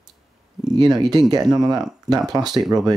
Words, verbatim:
you know, you didn't get none of that, that plastic rubber.